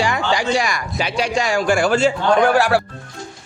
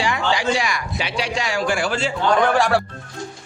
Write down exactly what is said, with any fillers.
ચાચા ચાચા ચા એમ કરે ખબર છે આપણે